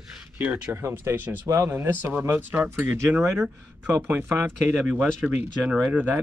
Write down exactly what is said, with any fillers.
here at your home station as well. And then this is a remote start for your generator, twelve point five K W Westerbeek generator. That